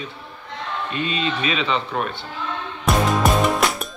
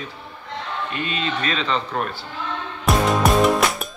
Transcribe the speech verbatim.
И дверь эта откроется.